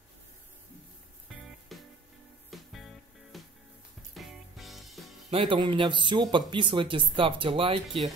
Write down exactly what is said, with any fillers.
На этом у меня все. Подписывайтесь, ставьте лайки.